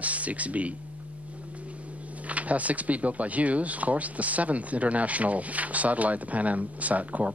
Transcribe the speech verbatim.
six B. P A S six B built by Hughes, of course, the seventh international satellite, the Pan Am Sat Corp